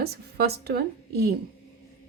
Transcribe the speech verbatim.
First one E.